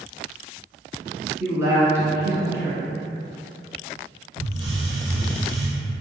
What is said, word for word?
You laughed at the panther.